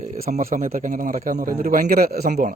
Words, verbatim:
Summer സമയത്തൊക്കെ അങ്ങനെ നടക്കുക എന്ന് പറയുന്നത് ഒരു ഭയങ്കര സംഭവമാണ്.